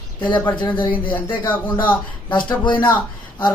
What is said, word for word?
తెలియపరచడం జరిగింది. అంతేకాకుండా నష్టపోయిన